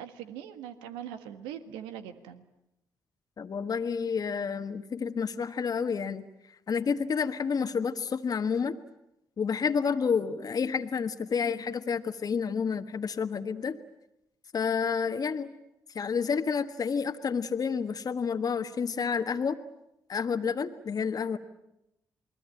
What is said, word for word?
ألف جنيه وإنك تعملها في البيت جميلة جدا. طب والله، آم، فكرة مشروع حلو قوي يعني. انا كده كده بحب المشروبات السخنة عموما، وبحب برضو اي حاجة فيها نسكافيه، اي حاجة فيها كافيين عموما أنا بحب اشربها جدا. ف يعني يعني لذلك انا تلاقيني اكتر مشروبين بشربهم أربعة وعشرين ساعة القهوة. قهوة بلبن اللي هي القهوة